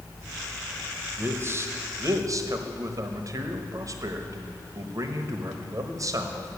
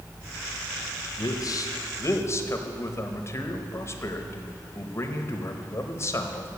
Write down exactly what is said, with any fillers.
This, this coupled with our material prosperity will bring you to our beloved South